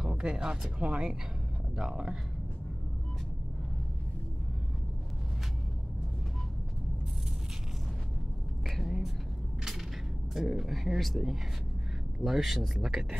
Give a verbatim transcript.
Colgate Optic White, a dollar. Okay. Ooh, here's the lotions. Look at that.